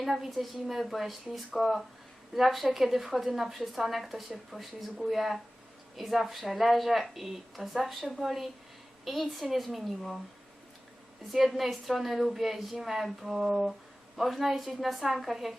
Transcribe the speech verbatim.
Nienawidzę zimy, bo jest ślisko. Zawsze kiedy wchodzę na przystanek, to się poślizguję i zawsze leżę i to zawsze boli i nic się nie zmieniło. Z jednej strony lubię zimę, bo można jeździć na sankach jak